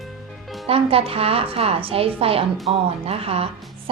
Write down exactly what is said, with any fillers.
ตั้งกระทะค่ะใช้ไฟอ่อนๆนะคะ